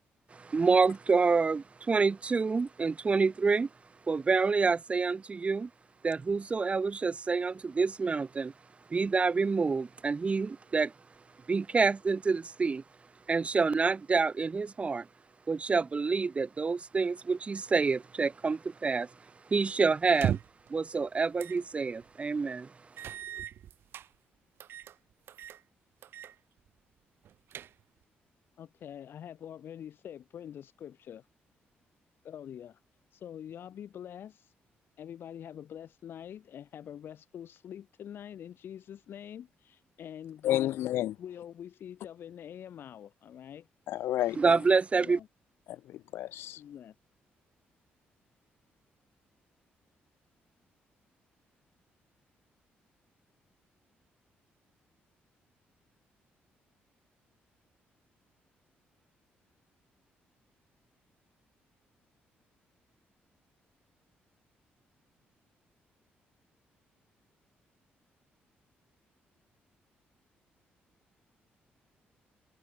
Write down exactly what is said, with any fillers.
Mark uh, twenty-two and twenty-three, for verily I say unto you, that whosoever shall say unto this mountain, Be thou removed, and he that be cast into the sea, and shall not doubt in his heart, but shall believe that those things which he saith shall come to pass, he shall have whatsoever he saith. Amen. Okay, I have already said bring the scripture earlier. So y'all be blessed. Everybody have a blessed night and have a restful sleep tonight in Jesus' name. And God will we see each other in the A M hour. All right. All right. God bless every every bless. Bless.